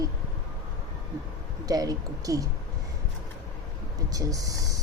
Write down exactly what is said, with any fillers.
dairy cookie, which is